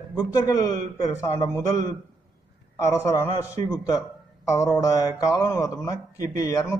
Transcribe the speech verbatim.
குப்தர்கள் பெருசாண்ட முதல் அரசரான ஸ்ரீகுப்தர் அவரோட காலம்னு பார்த்தோம்னா கிபி இருநூத்தி